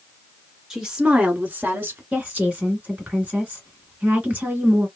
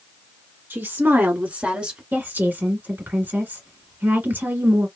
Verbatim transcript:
She smiled with satisfaction. "Yes, Jason," said the princess, "and I can tell you more.